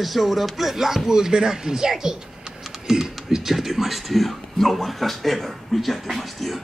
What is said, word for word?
Showed up. Lockwood's been acting jerky. He rejected my steel. No one has ever rejected my steel.